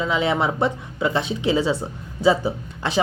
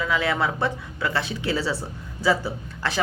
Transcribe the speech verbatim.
संचालनालयामार्फत प्रकाशित केलं जातं. अशा